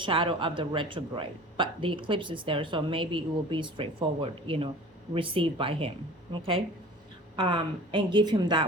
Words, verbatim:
shadow of the retrograde, but the eclipse is there, so maybe it will be straightforward, you know, received by him. Okay, um, and give him that